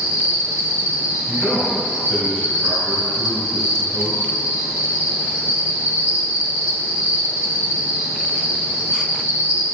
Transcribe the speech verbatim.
You don't, said Mister Crocker, who was supposed.